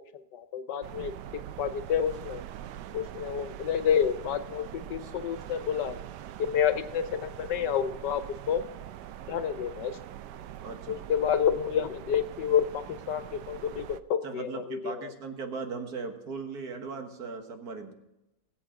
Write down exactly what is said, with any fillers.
कोई बाद में एक पॉजिटिव उसने वो ले गए, बाद में उसकी टीचर को उसने बोला कि मैं इतने सेकंड में नहीं आऊँ तो आप उसको जाने दो बस। अच्छा उसके बाद वो इंडिया में देख के और पाकिस्तान की कंपनी को अच्छा मतलब कि पाकिस्तान के बाद हमसे फुल्ली एडवांस सबमरीन